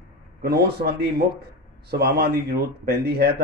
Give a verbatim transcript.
ਕਾਨੂੰਨ ਸੰਬੰਧੀ ਮੁਫਤ ਸੇਵਾਵਾਂ ਦੀ ਜ਼ਰੂਰਤ ਪੈਂਦੀ ਹੈ ਤਾਂ